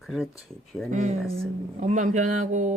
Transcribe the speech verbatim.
그렇지. 변해갔어. 음, 엄마는 변하고